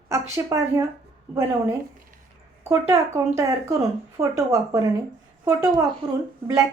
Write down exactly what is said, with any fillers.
आक्षेपार्ह बनवणे, खोटं अकाउंट तयार करून फोटो वापरणे, फोटो वापरून ब्लॅक